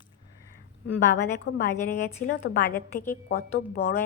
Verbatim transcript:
বাবা দেখো বাজারে গেছিলো, তো বাজার থেকে কত বড়